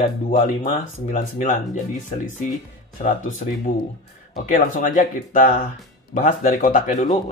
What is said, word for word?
dua puluh lima sembilan puluh sembilan, jadi selisih seratus ribu. Oke, langsung aja kita bahas dari kotaknya dulu.